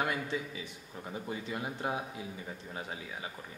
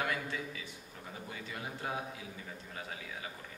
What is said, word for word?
es colocando el positivo en la entrada y el negativo en la salida de la corriente.